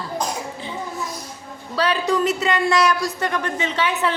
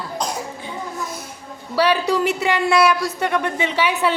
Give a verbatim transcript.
बर तू मित्रांना या पुस्तकाबद्दल काय सांग